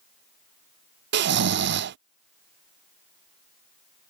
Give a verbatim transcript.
(no speech)